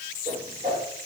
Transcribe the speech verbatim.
(no speech)